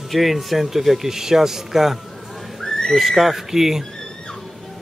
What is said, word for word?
dziewięć centów jakieś ciastka, truskawki.